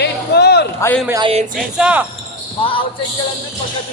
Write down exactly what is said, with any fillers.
eight four. Ayun, may I N C. Isa. Ma-outside ka lang dun pagka